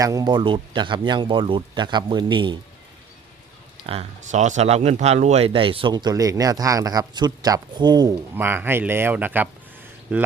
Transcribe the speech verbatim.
ยังบ่หลุดนะครับยังบ่หลุดนะครับมื้อนี้อ่าสอสำหรับเงินผ้ารวยได้ส่งตัวเลขแนวทางนะครับชุดจับคู่มาให้แล้วนะครับ